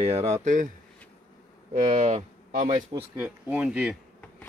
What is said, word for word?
arată. Am mai spus că unde